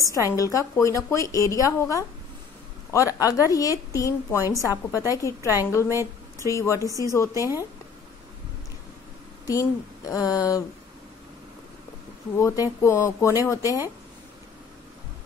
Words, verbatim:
इस ट्रायंगल का कोई ना कोई एरिया होगा, और अगर ये तीन पॉइंट्स, आपको पता है कि ट्रायंगल में थ्री वर्टिसेस होते हैं, तीन आ, वो होते हैं, को, कोने होते हैं,